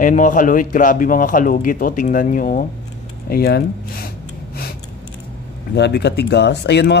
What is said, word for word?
Ayan mga kalugit, grabe mga kalugit, oh, tingnan nyo, oh. Ayan. Grabe katigas. Ayan mga